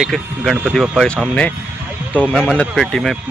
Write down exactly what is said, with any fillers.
एक गणपति बप्पा के सामने तो मैं मन्नत पेटी में